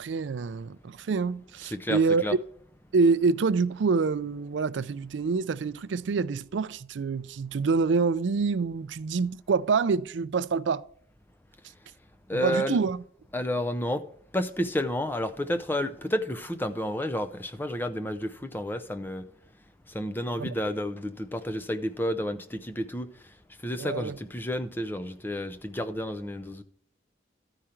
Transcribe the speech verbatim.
Après, euh, parfait, hein. C'est clair, Et, c'est euh, clair. et, et- et toi, du coup, euh, voilà, tu as fait du tennis, tu as fait des trucs. Est-ce qu'il y a des sports qui te, qui te donneraient envie ou tu te dis pourquoi pas, mais tu passes pas le pas? Ou pas du Euh, tout, hein? alors non, pas spécialement. Alors peut-être euh, peut-être le foot un peu en vrai. Genre à chaque fois que je regarde des matchs de foot en vrai, ça me ça me donne envie d'a- d'a- de, de partager ça avec des potes, d'avoir une petite équipe et tout. Je faisais ça quand Ouais. j'étais plus jeune, tu sais, genre j'étais j'étais gardien dans une, dans